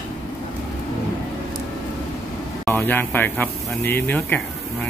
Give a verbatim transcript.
ต่อย่างไปครับอันนี้เนื้อแกะ